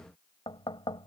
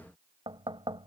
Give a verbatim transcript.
(no speech)